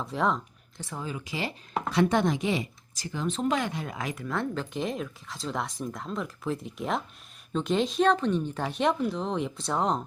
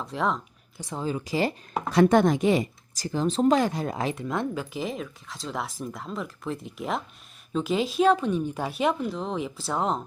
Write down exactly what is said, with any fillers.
하고요. 그래서 이렇게 간단하게 지금 손봐야 될 아이들만 몇 개 이렇게 가지고 나왔습니다. 한번 이렇게 보여드릴게요. 요게 히아분입니다. 히아분도 예쁘죠?